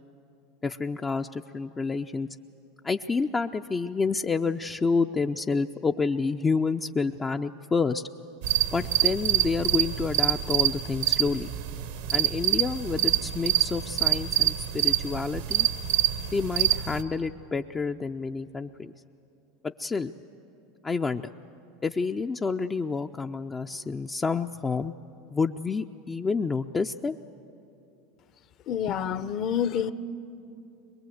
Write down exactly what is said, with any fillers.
different castes, different religions. I feel that if aliens ever show themselves openly, humans will panic first, but then they are going to adapt all the things slowly. And India, with its mix of science and spirituality, they might handle it better than many countries. But still, I wonder if aliens already walk among us in some form, would we even notice them? Yeah, maybe.